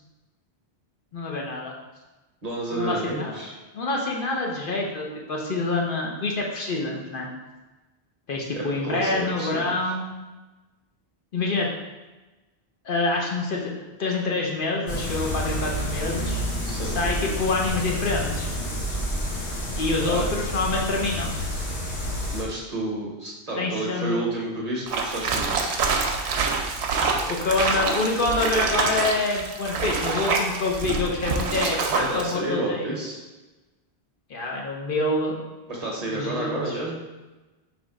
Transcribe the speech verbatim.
Não levei nada. Dona não nasci nada. Não nasci nada de jeito, tipo a season, isto é por seasons, né? Tens tipo o inverno, o verão. Imagina, uh, acho que não sei, três em três meses, acho que eu quatro em quatro meses, sai tipo animes diferentes. E os outros normalmente terminam. Mas tu, se tá, qual foi o último que viste? O que eu ando, o único que eu ando a ver agora é One Piece, mas o último que eu vi que eu gostei muito é a série One Piece? Yeah, é o meu... Mas está a sair agora, agora já?